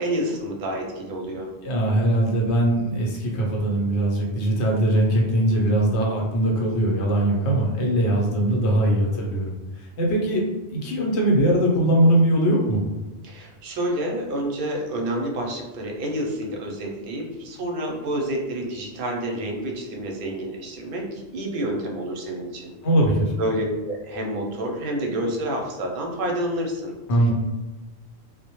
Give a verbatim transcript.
En yazısı mı daha etkili oluyor? Ya, herhâlde ben eski kafadanım birazcık. Dijitalde renk ekleyince biraz daha aklımda kalıyor, yalan yok ama elle yazdığımda daha iyi hatırlıyorum. E, peki iki yöntemi bir arada kullanmanın bir yolu yok mu? Şöyle, önce önemli başlıkları el yazısıyla özetleyip sonra bu özetleri dijitalde renk ve çizimle zenginleştirmek iyi bir yöntem olur senin için. Olabilir. Böylelikle hem motor hem de görsel hafızadan faydalanırsın. Anladım.